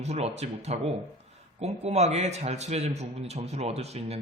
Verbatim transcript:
점수를 얻지 못하고 꼼꼼하게 잘 칠해진 부분이 점수를 얻을 수 있는